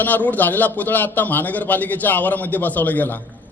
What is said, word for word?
Road झालेला पुतळा आता महानगरपालिकेच्या आवारामध्ये बसवला गेला।